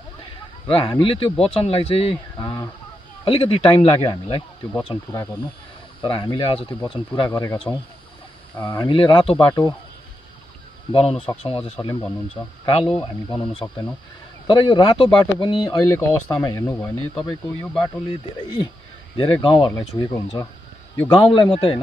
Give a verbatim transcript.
र हामीले त्यो वचनलाई चाहिँ अलिकति टाइम लाग्यो हामीलाई त्यो वचन पुरा गर्नु, तर हामीले आज त्यो वचन पुरा गरेका छौँ। हामीले रातो बाटो बनाउन सक्छौँ, अझै सरले पनि भन्नुहुन्छ कालो हामी बनाउन सक्दैनौँ, तर यो रातो बाटो पनि अहिलेको अवस्थामा हेर्नुभयो भने तपाईँको यो बाटोले धेरै धेरै गाउँहरूलाई छोएको हुन्छ। यो गाउँलाई मात्रै होइन